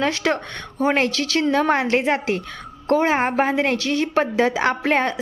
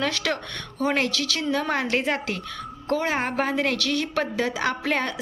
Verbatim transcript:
नष्ट होण्याची चिन्ह मानले जाते. कोहळा बांधण्याची ही पद्धत आपल्या